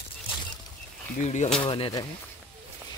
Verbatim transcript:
Video में बने रहे।